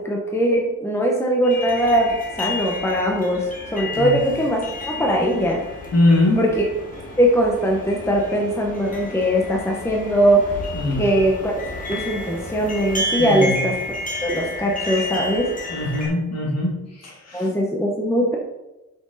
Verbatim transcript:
Creo que no es algo nada sano para ambos, sobre todo yo creo que más para ella, mm. porque de constante estar pensando en qué estás haciendo, mm. que cuáles son tus intenciones, y ya le estás poniendo los cachos, ¿sabes? Uh-huh, uh-huh. Entonces es muy